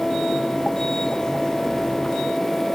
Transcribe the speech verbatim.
(no speech)